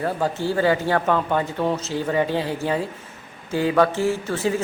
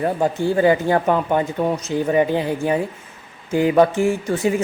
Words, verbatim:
बाकी वैरायटियां ਆਪਾਂ ਪੰਜ ਤੋਂ ਛੇ वैरायटियां ਹੈਗੀਆਂ ਨੇ ਤੇ ਬਾਕੀ ਤੁਸੀਂ ਵੀ